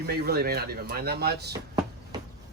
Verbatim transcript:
You may really may not even mind that much.